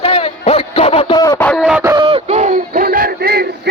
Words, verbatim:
ঐক্যবদ্ধ বাংলাদেশ।